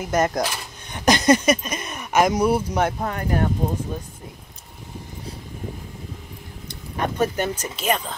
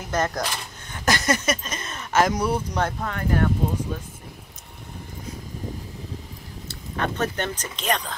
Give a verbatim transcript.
Back up. I moved my pineapples. Let's see. I put them together.